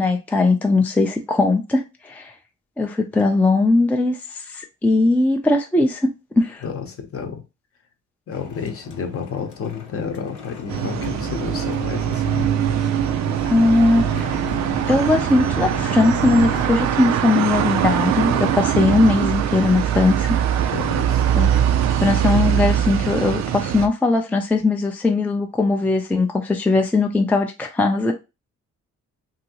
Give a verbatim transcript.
na Itália, então não sei se conta. Eu fui pra Londres e pra Suíça. Nossa, então realmente deu uma voltona da Europa e qual que seriam os seus países? Hum, eu gosto muito da França, mas é porque eu já tenho familiaridade. Eu passei um mês inteiro na França. A França é um lugar assim que eu, eu posso não falar francês, mas eu sei me locomover assim, como se eu estivesse no quintal de casa.